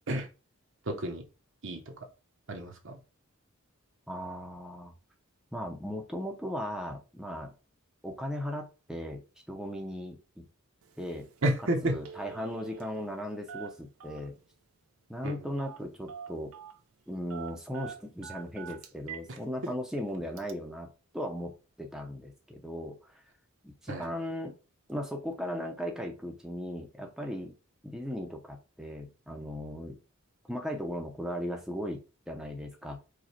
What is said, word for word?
特にいいとかありますか？ああ、まあ、もともとは、まあ、お金払って人混みに行って、かつ大半の時間を並んで過ごすって、なんとなくちょっと、うん、損してるじゃないですけど、そんな楽しいもんではないよな、とは思ってたんですけど、一番、まあそこから何回か行くうちに、やっぱりディズニーとかって、あの、細かいところのこだわりがすごいじゃないですか。